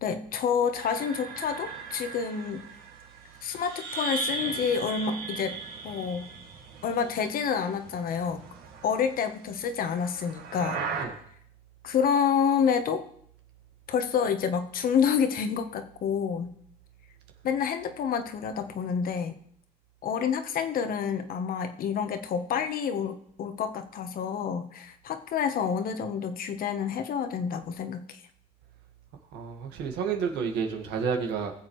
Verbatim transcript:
네, 저 자신조차도 지금 스마트폰을 쓴 지 얼마, 이제, 어, 얼마 되지는 않았잖아요. 어릴 때부터 쓰지 않았으니까. 그럼에도 벌써 이제 막 중독이 된 것 같고, 맨날 핸드폰만 들여다 보는데, 어린 학생들은 아마 이런 게 더 빨리 올, 올 것 같아서 학교에서 어느 정도 규제는 해줘야 된다고 생각해요. 어, 확실히 성인들도 이게 좀 자제하기가